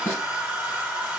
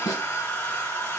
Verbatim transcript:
(no speech)